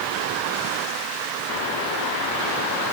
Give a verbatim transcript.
(no speech)